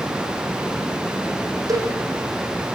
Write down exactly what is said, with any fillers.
(no speech)